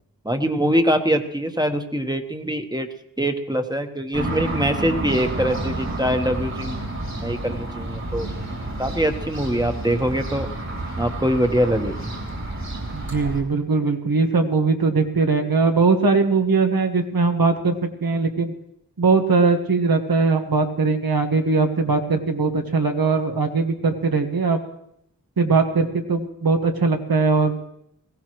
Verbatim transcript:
बाकी मूवी काफी अच्छी है, शायद उसकी रेटिंग भी एट एट प्लस है, क्योंकि उसमें एक मैसेज भी है एक तरह से कि चाइल्ड अब्यूजिंग नहीं करनी चाहिए। तो काफी अच्छी मूवी है, आप देखोगे तो आपको भी बढ़िया लगेगी। जी जी बिल्कुल बिल्कुल, ये सब मूवी तो देखते रहेंगे। और बहुत सारी मूवीज हैं जिसमें हम बात कर सकते हैं, लेकिन बहुत सारा चीज रहता है, हम बात करेंगे आगे भी। आपसे बात करके बहुत अच्छा लगा और आगे भी करते रहेंगे आपसे बात करके, तो बहुत अच्छा लगता है। और